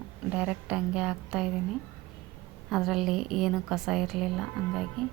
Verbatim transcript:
Direct ಹಂಗೆ ಹಾಕ್ತಾಯಿದ್ದೀನಿ. ಅದರಲ್ಲಿ ಏನೂ ಕಸ ಇರಲಿಲ್ಲ, ಹಂಗಾಗಿ